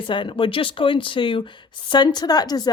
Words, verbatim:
We're just going to center that design